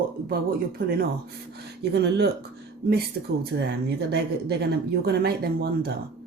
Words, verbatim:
by what you're pulling off, you're going to look mystical to them. You're, they're, they're gonna, you're going to make them wonder.